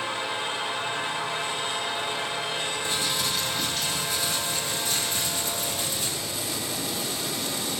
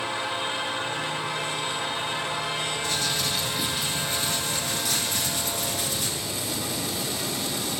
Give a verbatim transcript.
(no speech)